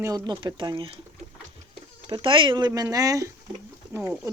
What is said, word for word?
Не одне питання. Питали мене, ну,